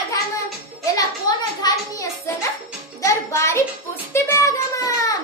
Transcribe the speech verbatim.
Ela pona garniya sana dar barik pusti bagama